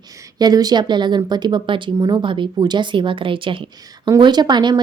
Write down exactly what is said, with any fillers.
या दिवशी आपल्याला गणपती बाप्पाची मनोभावे पूजा सेवा करायची आहे. अंघोळीच्या पाण्यामध्ये